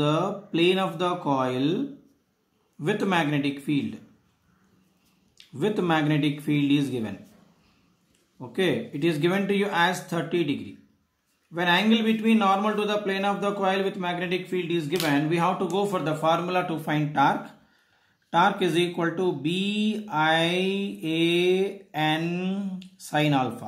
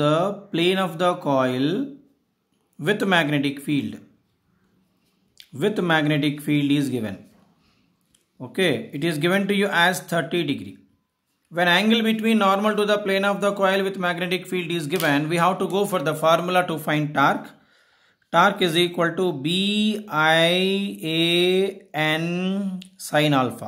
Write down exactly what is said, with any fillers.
the plane of the coil with magnetic field. With magnetic field is given. Okay, it is given to you as thirty degree. When angle between normal to the plane of the coil with magnetic field is given, we have to go for the formula to find torque. Torque is equal to B I A N sin alpha.